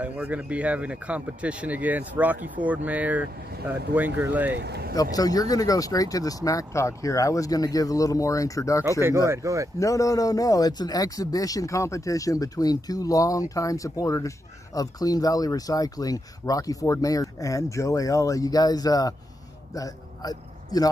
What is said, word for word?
And we're going to be having a competition against Rocky Ford Mayor uh, Dwayne Gourlay. So you're going to go straight to the smack talk here. I was going to give a little more introduction. Okay, go ahead, go ahead. No, no, no, no. It's an exhibition competition between two longtime supporters of Clean Valley Recycling, Rocky Ford Mayor and Joe Ayala. You guys, uh, uh, I,